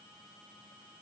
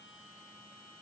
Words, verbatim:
(no speech)